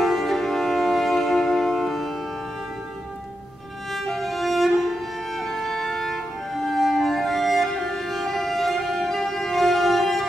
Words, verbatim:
(no speech)